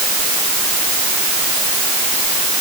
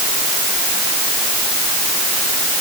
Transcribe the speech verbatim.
(no speech)